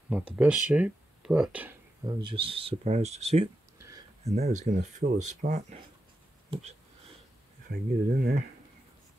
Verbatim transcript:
Not the best shape, but I was just surprised to see it. And that is going to fill a spot. Oops. If I can get it in there.